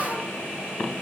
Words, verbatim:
(no speech)